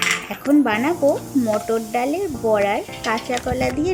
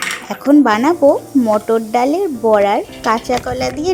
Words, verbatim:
এখন বানাবো মটর ডালের বড়ার কাঁচা কলা দিয়ে